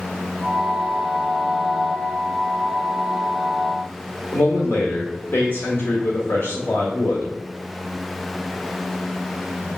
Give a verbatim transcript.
A moment later, Bates entered with a fresh supply of wood.